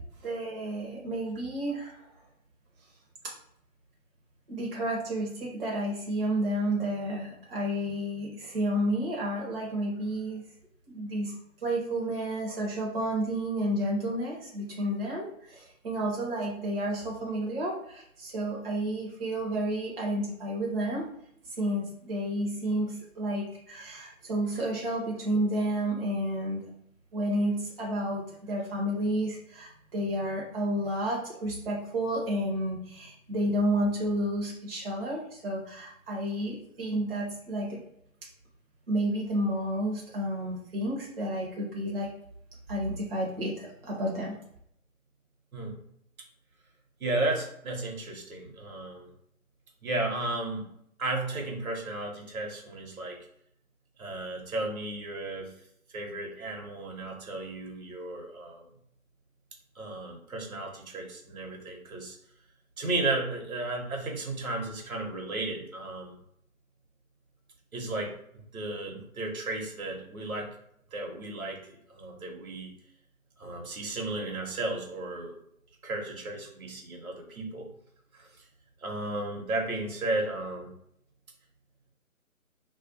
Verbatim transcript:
The maybe the characteristic that I see on them that I see on me are like maybe this playfulness, social bonding, and gentleness between them, and also like they are so familiar. So I feel very identified with them since they seems like so social between them, and when it's about their families they are a lot respectful and they don't want to lose each other. So I think that's like maybe the most um, things that I could be like identified with about them. Yeah, that's that's interesting. Um, yeah, um, I've taken personality tests when it's like uh, tell me your favorite animal, and I'll tell you your um, um, personality traits and everything. Because to me, that uh, I think sometimes it's kind of related. Um, is like the their traits that we like that we like uh, that we um, see similar in ourselves, or character traits we see in other people. Um, that being said, um,